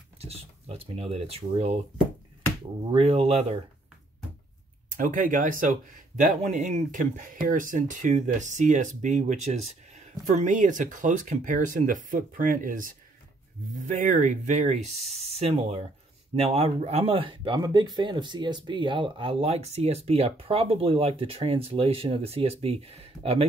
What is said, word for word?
Just lets me know that it's real, real leather. Okay, guys, so that one in comparison to the C S B, which is, for me, it's a close comparison. The footprint is very, very similar. Now, I, I'm a I'm a big fan of C S B. I, I like C S B. I probably like the translation of the C S B. Uh, maybe